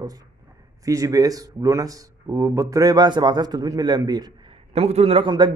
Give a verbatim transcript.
في جي بي اس وجلوناس وبطاريه بقى سبعة آلاف وتلتمية ملي امبير. انت ممكن تقول ان الرقم ده